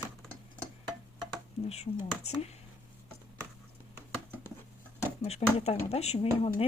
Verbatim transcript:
нашу морці. Ми ж пам'ятаємо, да, що ми його не